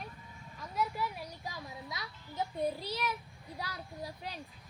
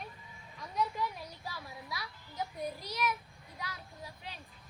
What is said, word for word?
அங்கே இருக்கிற நெல்லிக்காய் மரம் தான் இங்கே பெரிய இதாக இருக்குல்ல ஃப்ரெண்ட்ஸ்.